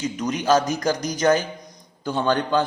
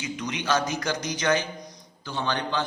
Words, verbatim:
की दूरी आधी कर दी जाए तो हमारे पास